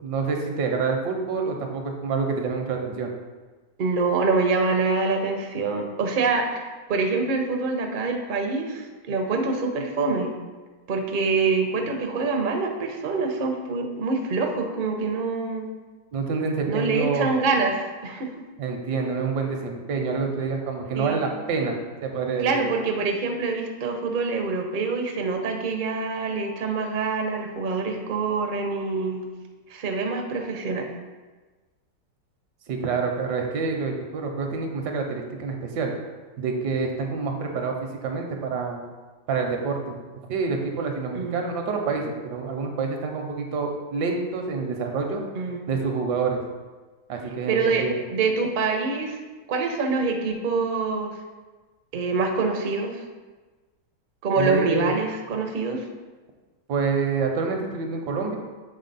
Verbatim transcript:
No sé si te agrada el fútbol o tampoco es como algo que te llame mucho la atención. No, no me llama nada la atención. O sea, por ejemplo, el fútbol de acá del país lo encuentro súper fome, porque encuentro que juegan mal las personas, son fu- muy flojos, como que no, No tiene un no le echan desempeño, ganas. entiendo, no es un buen desempeño, algo que tú digas como que no vale la Sí. pena, se podría Claro, decir. porque por ejemplo he visto fútbol europeo y se nota que ya le echan más ganas, los jugadores corren y se ve más profesional. Sí, claro, pero es que los equipos europeos tienen como esa característica en especial, de que están como más preparados físicamente para, para el deporte. Sí, los equipos Mm, latinoamericanos, no todos los países, pero algunos países están como un poquito lentos en el desarrollo mm. de sus jugadores, así que es Pero de, entendible. de tu país, ¿cuáles son los equipos eh, más conocidos? Como los Eh, rivales conocidos. pues actualmente estoy viviendo en Colombia,